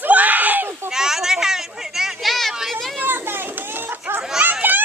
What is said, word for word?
Sweet! No, they haven't put it down yet. Yeah, put it down, baby.